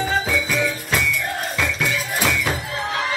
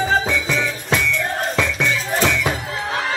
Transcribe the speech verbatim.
(no speech)